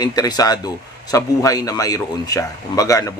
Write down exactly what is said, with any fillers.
interesado sa buhay na mayroon siya. Kumbaga,